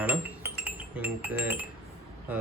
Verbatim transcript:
ആണ് നിങ്ങൾക്ക്